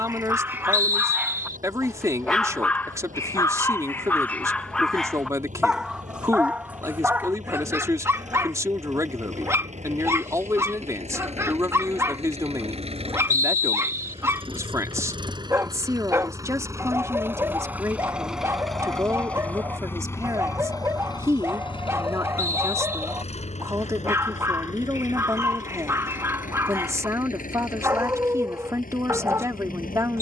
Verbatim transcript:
commoners, the parliaments, everything, in short, except a few seeming privileges, were controlled by the king, who, like his early predecessors, consumed regularly, and nearly always in advance, the revenues of his domain, and that domain was France. And Cyril was just plunging into his greatcoat to go and look for his parents. He, and not unjustly, called it looking for a needle in a bundle of hay, when the sound of Father's latchkey in the front door sent everyone bounding